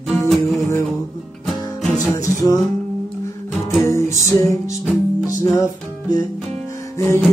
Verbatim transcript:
Viva de ouro, as lights run, the day saves me, it's not for me.